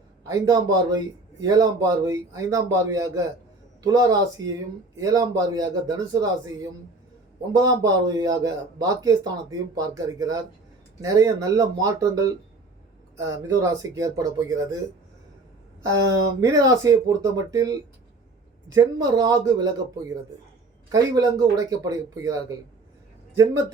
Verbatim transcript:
ஐந்தாம் பார்வை, ஏழாம் பார்வை, ஐந்தாம் பார்வையாக துலா ராசியையும் ஏழாம் பார்வையாக தனுசு ராசியையும் ஒன்பதாம் பார்வையாக பாக்கியஸ்தானத்தையும் பார்க்க இருக்கிறார். நிறைய நல்ல மாற்றங்கள் மிதுன ராசிக்கு ஏற்பட போகிறது. மீனராசியை பொறுத்த மட்டில் ஜென்ம ராகு விலகப் போகிறது. கை விலங்கு உடைக்கப்பட போகிறார்கள். ஜென்ம